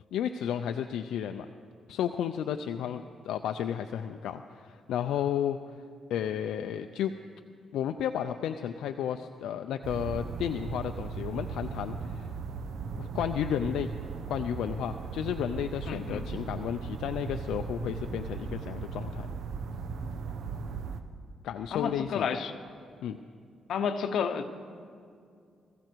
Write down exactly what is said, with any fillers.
因为始终还是机器人嘛，受控制的情况，呃，发现率还是很高。然后，呃，就我们不要把它变成太过呃那个电影化的东西，我们谈谈关于人类。关于文化，就是人类的选择情感问题，在那个时候会是变成一个怎样的状态？感受类型。那么这个来说，嗯，那么这个